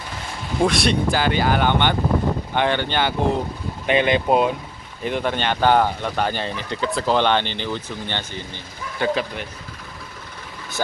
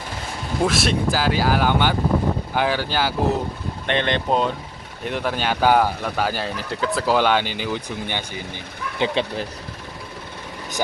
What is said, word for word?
pusing cari alamat, akhirnya aku telepon. Itu ternyata letaknya ini deket sekolahan ini, ujungnya sini deket guys.